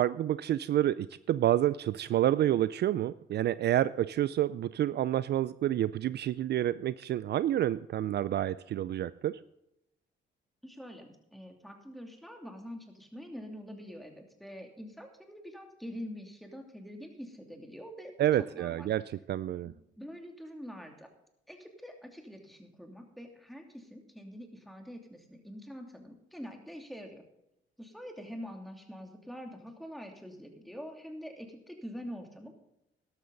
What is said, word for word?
Farklı bakış açıları ekipte bazen çatışmalara da yol açıyor mu? Yani eğer açıyorsa bu tür anlaşmazlıkları yapıcı bir şekilde yönetmek için hangi yöntemler daha etkili olacaktır? Şöyle, eee, farklı görüşler bazen çatışmaya neden olabiliyor, evet, ve insan kendini biraz gerilmiş ya da tedirgin hissedebiliyor ve bu çok Evet ya, normal. gerçekten böyle. Böyle durumlarda ekipte açık iletişim kurmak ve herkesin kendini ifade etmesine imkan tanımak genellikle işe yarıyor. Bu sayede hem anlaşmazlıklar daha kolay çözülebiliyor hem de ekipte güven ortamı